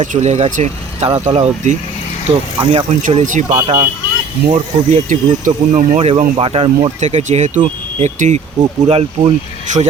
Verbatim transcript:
চলে গেছে তারাতলা অবধি। তো আমি এখন চলেছি বাটা মোড়, খুবই একটি গুরুত্বপূর্ণ মোড়, এবং বাটার মোড় থেকে যেহেতু একটি উড়ালপুল সোজা